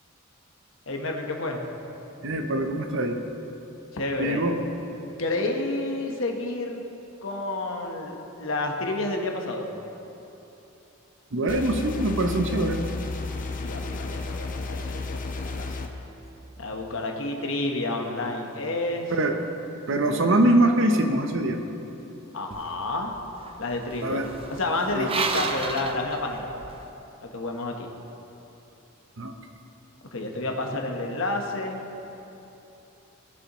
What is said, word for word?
Hey Mervin, ¿qué fue? Eh, Pablo, ¿cómo estás ahí? Chévere. ¿Vivo? ¿Queréis seguir con las trivias del día pasado? Bueno, sí, me parece chévere. A buscar aquí trivia online. Es... Pero, pero son las mismas que hicimos ese día. Ajá, las de trivia. O sea, van a ser distintas, pero la, la misma página. Lo que vemos aquí. Ok. Ok, ya te voy a pasar el enlace.